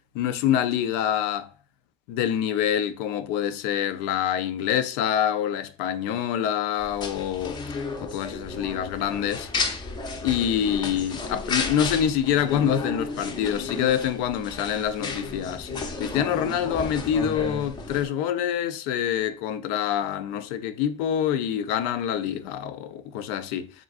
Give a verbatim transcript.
No es una liga del nivel como puede ser la inglesa o la española o, o todas esas ligas grandes. Y a- no sé ni siquiera cuándo hacen los partidos. Sí que de vez en cuando me salen las noticias. Cristiano Ronaldo ha metido tres goles eh, contra no sé qué equipo y ganan la liga o cosas así.